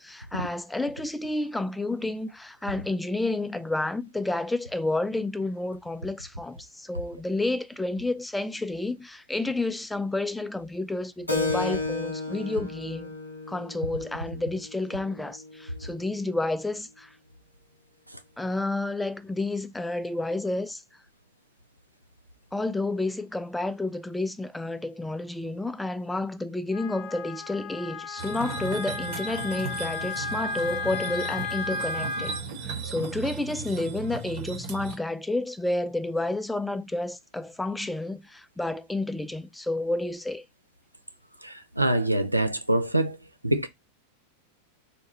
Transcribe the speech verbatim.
As electricity, computing, and engineering advanced, the gadgets evolved into more complex forms. So, the late twentieth century introduced some personal computers with the mobile phones, video game consoles, and the digital cameras. So, these devices, uh, like these uh, devices, although basic compared to the today's uh, technology, you know, and marked the beginning of the digital age. Soon after, the internet made gadgets smarter, portable, and interconnected. So today we just live in the age of smart gadgets where the devices are not just a functional but intelligent. So what do you say? Uh, yeah, that's perfect. Bec-